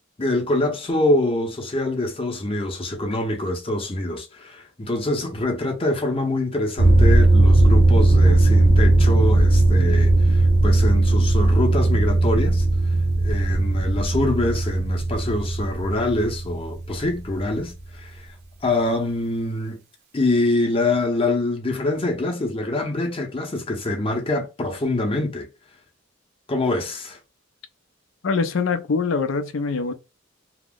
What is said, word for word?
del colapso social de Estados Unidos, socioeconómico de Estados Unidos. Entonces retrata de forma muy interesante los grupos de sin techo, este, pues en sus rutas migratorias, en las urbes, en espacios eh, rurales, o pues sí, rurales. Am, y la, la diferencia de clases, la gran brecha de clases que se marca profundamente. ¿Cómo ves? Vale, suena cool, la verdad sí me llamó